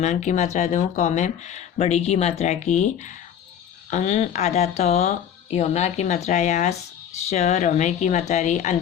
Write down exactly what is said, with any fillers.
मान की मात्रा दूँ क में बड़ी की मात्रा की अंग आधा तो योमा की मात्रा यास श रमे की मात्रा री